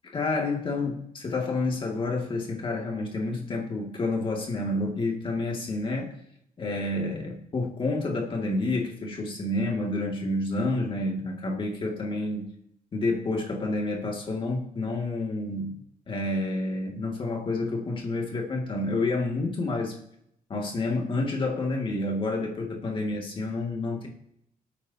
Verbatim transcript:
Cara, então, você tá falando isso agora, eu falei assim, cara, realmente tem muito tempo que eu não vou ao cinema. E também assim, né, é, por conta da pandemia, que fechou o cinema durante uns anos, né, acabei que eu também, depois que a pandemia passou, não, não, é, não foi uma coisa que eu continuei frequentando. Eu ia muito mais ao cinema antes da pandemia. Agora, depois da pandemia, assim, eu não, não tenho.